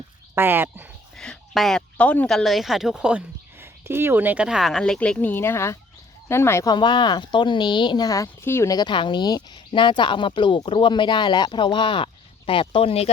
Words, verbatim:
แปด แปดต้นกันเลยค่ะทุกคนที่อยู่ในกระถางอันเล็กๆนี้นะคะนั่นหมายความว่าต้นนี้นะคะที่อยู่ในกระถางนี้น่าจะเอามาปลูกร่วมไม่ได้แล้วเพราะว่าแปดต้นนี้ก็